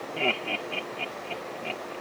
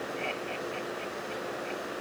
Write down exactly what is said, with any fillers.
(no speech)